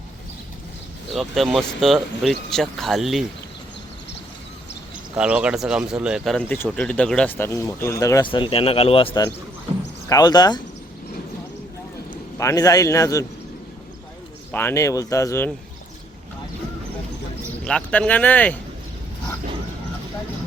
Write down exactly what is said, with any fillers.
बघताय मस्त ब्रिजच्या खाली कालवा काढायचं काम चालू आहे. कारण ते छोटे छोटे दगड असतात, मोठे मोठे दगड असतात, त्यांना कालवा असतात. काय बोलता? पाणी जाईल ना अजून? पाणी बोलता अजून लागतात का नाही?